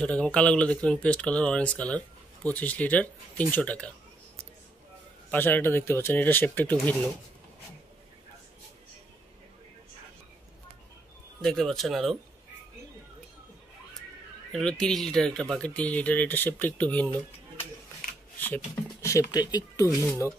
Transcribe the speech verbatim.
টাকা। কালারগুলো দেখতে পাচ্ছেন পেস্ট কালার, অরেঞ্জ কালার, পঁচিশ লিটার তিনশো টাকা। পাশে আরেকটা দেখতে পাচ্ছেন, এটা শেপটা একটু ভিন্ন দেখতে পাচ্ছেন। আরও এটা হলো তিরিশ লিটার একটা বাকেট, তিরিশ লিটার। এটা শেপটা একটু ভিন্ন, শেপ শেপটা একটু ভিন্ন।